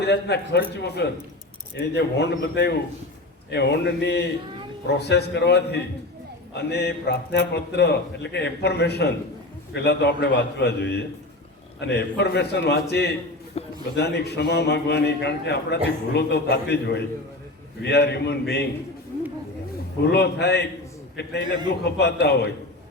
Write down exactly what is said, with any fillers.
જાતના ખર્ચ વગર એ જે હોન્ડ બતાવ્યું એ હોન્ડની પ્રોસેસ કરવાથી અને પ્રાર્થનાપત્ર એટલે કે એફર્મેશન પહેલાં તો આપણે વાંચવા જોઈએ અને એફર્મેશન વાંચી બધાની ક્ષમા માગવાની, કારણ કે આપણાથી ભૂલો તો થતી જ હોય. We are human being. ભૂલો થાય એટલે એને દુઃખ અપાતા હોય.